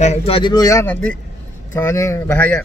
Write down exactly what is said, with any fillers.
Eh, itu aja dulu ya, nanti soalnya bahaya.